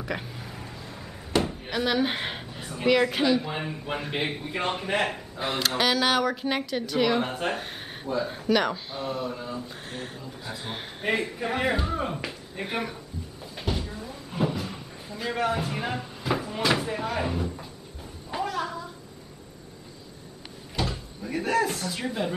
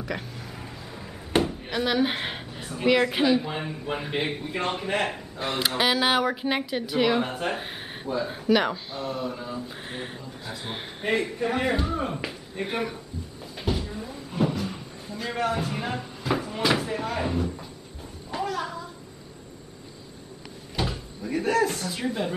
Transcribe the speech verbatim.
Okay. And then Someone we are con like one, one big, we can all connect. Oh, no. And uh, we're connected Is to. One outside? What? No. Oh no. That's cool. Hey, come here. Hey, come. Come here, Valentina. Someone wants to say hi. Hola. Look at this. That's your bed.